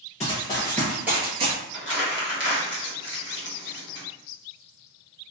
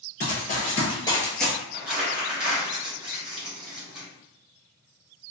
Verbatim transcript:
(no speech)